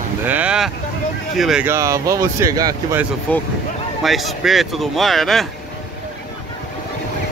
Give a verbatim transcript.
Né? Que legal. Vamos chegar aqui mais um pouco mais perto do mar, né?